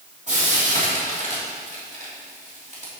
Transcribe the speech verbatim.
(no speech)